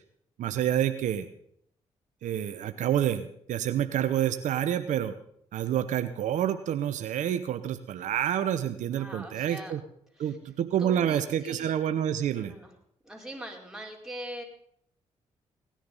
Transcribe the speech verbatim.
Más allá de que, eh, acabo de de hacerme cargo de esta área, pero hazlo acá en corto, no sé, y con otras palabras, entiende el Ajá, o sea, contexto. ¿Tú tú tú cómo la ves? tú ¿Qué qué será sí, bueno no, decirle? no, así mal mal que